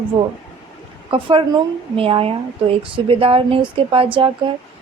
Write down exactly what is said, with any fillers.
वो कफरनहूम में आया तो एक सूबेदार ने उसके पास जाकर